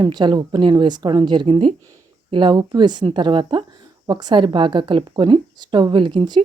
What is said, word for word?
చెంచాలు ఉప్పు నేను వేసుకోవడం జరిగింది. ఇలా ఉప్పు వేసిన తర్వాత ఒకసారి బాగా కలుపుకొని స్టవ్ వెలిగించి